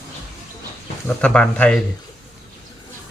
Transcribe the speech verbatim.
รัฐบาลไทย